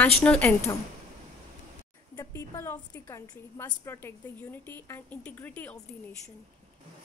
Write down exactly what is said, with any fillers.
National Anthem. The people of the country must protect the unity and integrity of the nation.